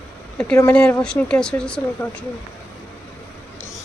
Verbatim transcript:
लेकिन मैंने hair wash नहीं किया, इस वजह से नहीं काट रही हूँ।